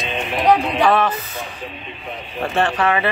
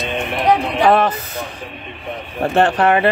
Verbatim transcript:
off. Let that power down.